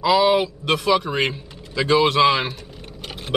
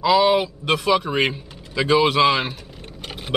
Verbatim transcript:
all the fuckery that goes on